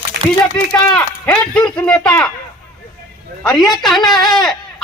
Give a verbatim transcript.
BJP का head शीर्ष नेता, और ये कहना है